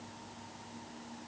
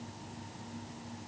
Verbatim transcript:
(no speech)